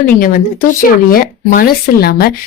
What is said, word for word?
நீங்க வந்து தூக்க வலிய மனசு இல்லாம